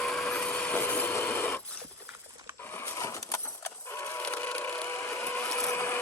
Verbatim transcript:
(no speech)